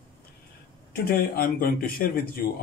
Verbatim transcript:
Today I'm going to share with you